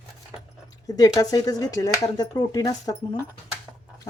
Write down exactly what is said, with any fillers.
हे देठासहितच घेतलेलं आहे कारण त्यात प्रोटीन असतात म्हणून